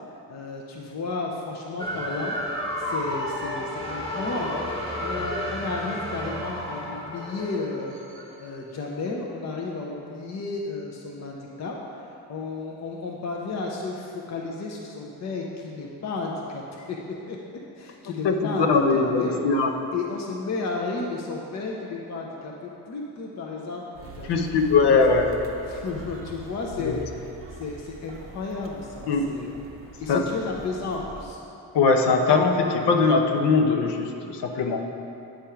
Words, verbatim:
Euh, tu vois, franchement parlant, c'est vraiment, on arrive carrément à oublier euh, euh, Jamel, on arrive à oublier euh, son handicap, on, on, on parvient à se focaliser sur son père qui n'est pas handicapé, qui n'est pas handicapé, et on se met à rire de son père qui n'est pas handicapé, plus que par exemple. Plus que ouais. Tu vois, c'est incroyable ça. Mm. Et c'est très apaisant. Ouais, c'est un talent en fait qui n'est pas donné à tout le monde, juste simplement.